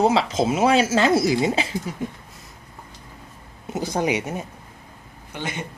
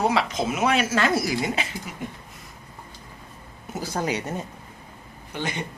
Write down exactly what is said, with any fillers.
ว่าหมักผมนึกว่าน้ำอย่างอื่นนี่เนี่ยสเลดนะเนี่ยสเลด